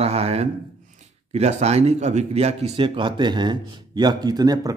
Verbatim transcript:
रहा है कि रासायनिक अभिक्रिया किसे कहते हैं, यह कितने